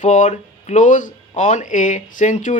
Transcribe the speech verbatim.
for close on a century.